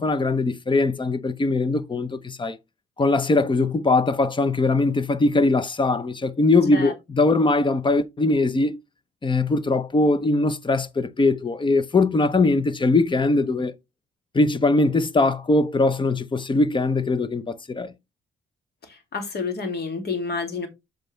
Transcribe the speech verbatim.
fa una grande differenza, anche perché io mi rendo conto che, sai, con la sera così occupata faccio anche veramente fatica a rilassarmi. Cioè, quindi io vivo da Certo. ormai da un paio di mesi, ehm, purtroppo in uno stress perpetuo e fortunatamente c'è il weekend dove principalmente stacco, però se non ci fosse il weekend credo che impazzirei. Assolutamente, immagino.